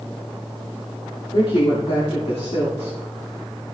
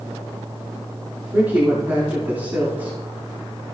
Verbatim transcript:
Ricky went back at the silt.